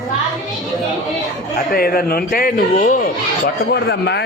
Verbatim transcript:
అంటే ఏదన్నా ఉంటే నువ్వు కొట్టకూడదమ్మా.